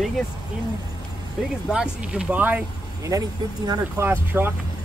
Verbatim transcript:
Biggest in biggest box you can buy in any fifteen hundred class truck.